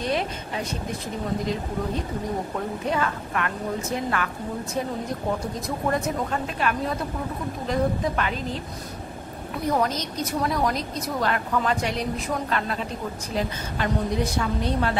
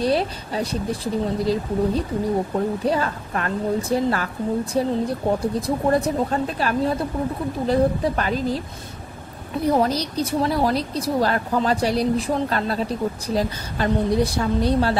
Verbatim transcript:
সিদ্ধেশ্বরী মন্দিরের পুরোহিত, উনি ওপরে উঠে কান মুলছেন, নাক মুলছেন, উনি যে কত কিছু করেছেন ওখান থেকে আমি হয়তো পুরোটুকু তুলে ধরতে পারিনি। উনি অনেক কিছু মানে অনেক কিছু আর ক্ষমা চাইলেন, ভীষণ কান্নাকাটি করছিলেন। আর মন্দিরের সামনেই মা